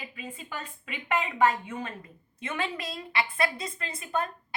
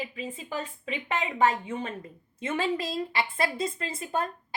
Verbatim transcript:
principles prepared by human being. Human being accept this principle